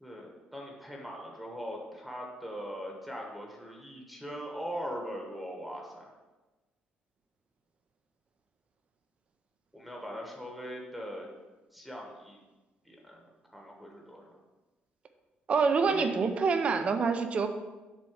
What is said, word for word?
对，当你配满了之后，它的价格是一千二百多，哇塞！我们要把它稍微的降一点，看看会是多少。哦，如果你不配满的话是九